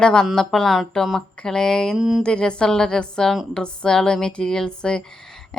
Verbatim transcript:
ഇവിടെ വന്നപ്പോഴാണ് കേട്ടോ മക്കളെ എന്ത് രസമുള്ള രസം ഡ്രസ്സുകൾ മെറ്റീരിയൽസ്